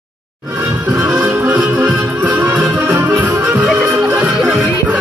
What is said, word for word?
(no speech)